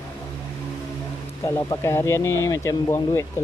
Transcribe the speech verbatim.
Kalau pakai harian nih macam buang duit.